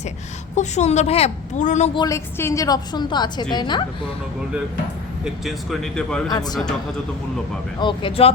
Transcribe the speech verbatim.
থাকছে, খুব সুন্দর। ভাইয়া পুরনো গোল্ড এক্সচেঞ্জের অপশন তো আছে তাই না? পুরনো গোল্ডের এক্সচেঞ্জ করে নিতে পারবেন, ওটা যথাযথ মূল্য পাবেন। ওকে।